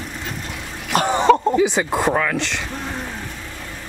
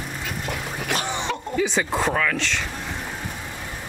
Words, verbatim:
You said crunch.